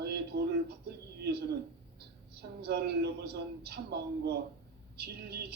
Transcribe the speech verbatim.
의 도를 받들기 위해서는 생사를 넘어선 참마음과 진리